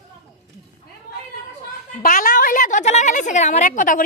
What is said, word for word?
বালা হইলে দরজা লাগাইলে সেখানে আমার এক কথা